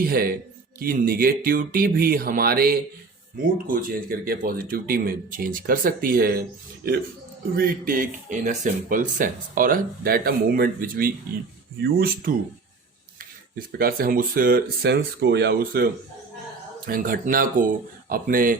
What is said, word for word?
है कि निगेटिविटी भी हमारे मूड को चेंज करके पॉजिटिविटी में चेंज कर सकती है if we take in a simple sense और that a movement which we use to. इस प्रकार से हम उस सेंस को या उस घटना को अपने